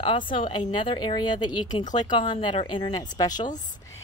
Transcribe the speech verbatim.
Also, another area that you can click on that are internet specials.